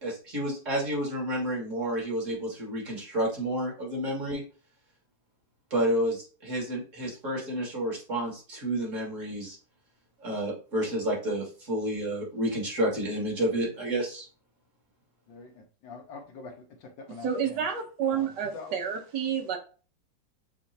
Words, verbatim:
as he was as he was remembering more, he was able to reconstruct more of the memory. But it was his his first initial response to the memories uh, versus like the fully uh, reconstructed image of it, I guess. There you go. Yeah, I'll have to go back and check that one out. So is that a form of therapy? Like